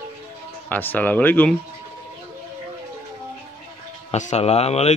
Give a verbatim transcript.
Assalamualaikum. Assalamualaikum.